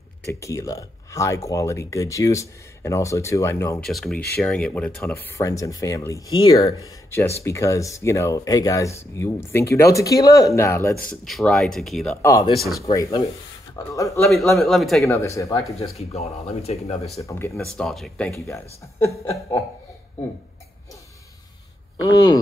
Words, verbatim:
tequila. High quality, good juice. And also, too, I know I'm just going to be sharing it with a ton of friends and family here just because, you know, hey, guys, you think you know tequila? Nah, let's try tequila. Oh, this is great. Let me, let, let me, let me, let me take another sip. I could just keep going on. Let me take another sip. I'm getting nostalgic. Thank you, guys. mm. Mm.